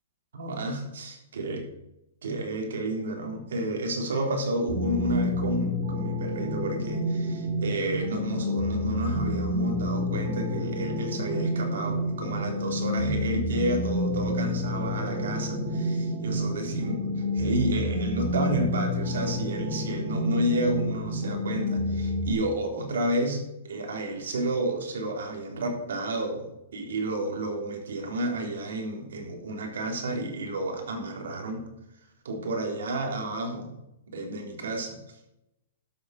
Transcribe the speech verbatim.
Joder, qué, qué, qué lindo, ¿no? Eh, eso solo pasó un- una vez con, con mi perrito porque eh, no- nosotros no, no nos habíamos dado cuenta que él, él- él se había escapado. Y como a las dos horas él, él llega todo, todo cansado a la casa y nosotros decimos, hey, eh, él no estaba en el patio, o sea, si él, si él no, no llega, uno no se da cuenta. Y o- o- otra vez eh, a él se lo, se lo habían raptado y, y lo, lo metieron a- allá en, en una casa y, y lo amarraron po- por allá abajo de, de mi casa.